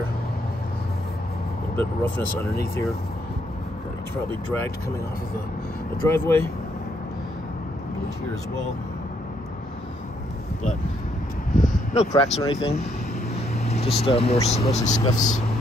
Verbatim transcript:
A little bit of roughness underneath here. It's probably dragged coming off of the, the driveway. Here as well, but no cracks or anything, just uh, more mostly scuffs.